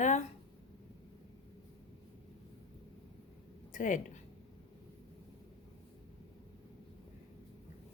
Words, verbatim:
ትሄዱ